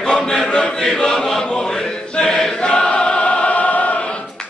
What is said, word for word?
Come